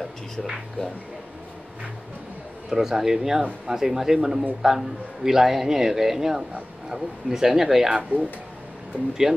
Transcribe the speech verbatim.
diserahkan. Terus akhirnya masing-masing menemukan wilayahnya ya, kayaknya aku misalnya kayak aku kemudian